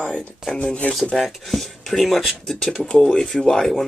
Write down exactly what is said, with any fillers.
And then here's the back. Pretty much the typical if you buy one